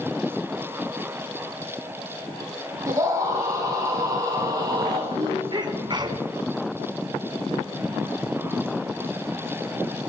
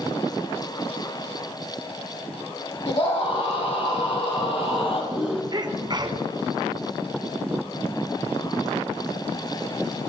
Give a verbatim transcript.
(no speech)